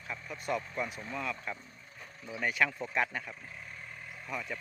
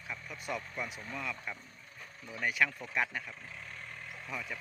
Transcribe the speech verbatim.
ครับทดสอบก่อนส่งมอบครับโดยในช่างโฟกัสนะครับพอจะ